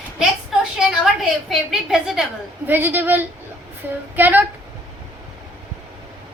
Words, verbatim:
Next question, our favorite vegetable. Vegetable, carrot.